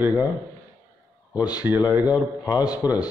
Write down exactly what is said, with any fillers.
और C L आएगा और फास्फोरस